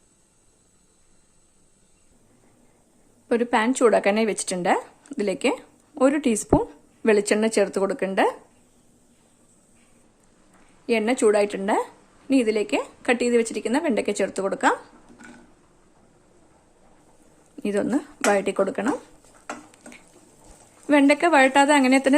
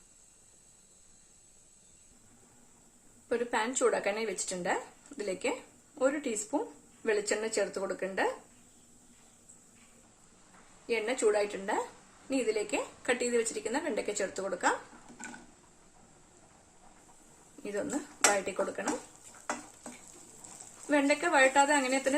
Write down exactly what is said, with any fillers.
ഒരു പാൻ ചൂടാക്കാനായി വെച്ചിട്ടുണ്ട്. ഇതിലേക്ക് ഒരു ടീസ്പൂൺ വെളിച്ചെണ്ണ ചേർത്ത് കൊടുക്കുന്നുണ്ട്. എണ്ണ ചൂടായിട്ടുണ്ട്. ഇനി ഇതിലേക്ക് കട്ട് ചെയ്ത് വെച്ചിരിക്കുന്ന വെണ്ടയ്ക്ക ചേർത്ത് കൊടുക്കാം. ഇതൊന്ന് വഴറ്റി കൊടുക്കണം. വെണ്ടയ്ക്ക വഴട്ടാതെ അങ്ങനെ തന്നെ